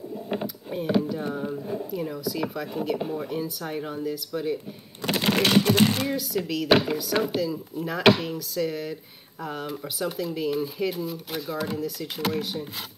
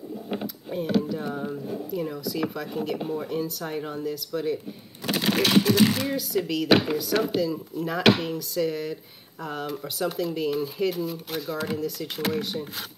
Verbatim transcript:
and um, you know, see if I can get more insight on this. But it, it, it appears to be that there's something not being said, um, or something being hidden regarding the situation.